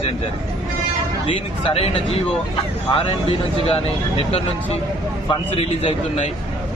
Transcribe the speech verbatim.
జరిగింది. దీనికి సరైన జీవో ఆర్ అండ్ బి నుంచి కానీ ఎక్కడి నుంచి ఫండ్స్ రిలీజ్ అవుతున్నాయి,